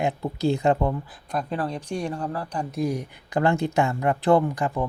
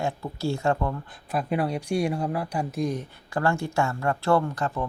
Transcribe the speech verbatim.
แอดปุกกี้ครับผมฝากพี่น้อง เอฟ ซี นะครับเนาะท่านที่กำลังติดตามรับชมครับผม